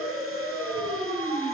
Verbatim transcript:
(no speech)